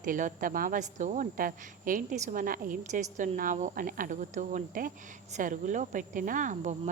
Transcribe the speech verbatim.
తిలోత్తమ వస్తూ ఉంటారు. ఏంటి సుమన ఏం చేస్తున్నావు అని అడుగుతూ ఉంటే సరుగులో పెట్టిన బొమ్మ